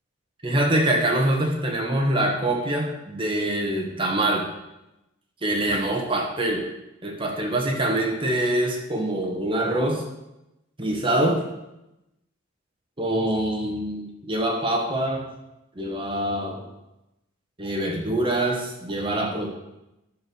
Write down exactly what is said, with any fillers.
Fíjate que acá nosotros tenemos la copia del tamal, que le llamamos pastel. El pastel básicamente es como un arroz guisado con, lleva papa, lleva eh, verduras, lleva la proteína.